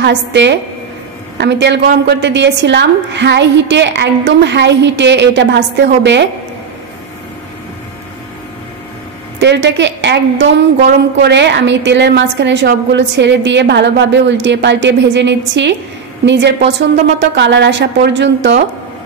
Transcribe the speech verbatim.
ভাজতে আমি তেল গরম করতে দিয়েছিলাম হাই হিটে একদম হাই হিটে এটা ভাজতে হবে তেলটাকে একদম গরম করে আমি তেলের মাঝখানে সবগুলো ছেড়ে দিয়ে ভালোভাবে উল্টিয়ে পাল্টিয়ে ভেজে নিচ্ছি নিজের পছন্দ মতো কালার আসা পর্যন্ত